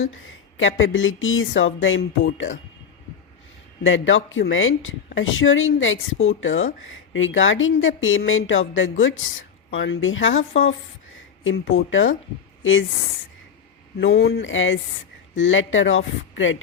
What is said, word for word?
capabilities of the importer. The document assuring the exporter regarding the payment of the goods on behalf of importer is known as letter of credit.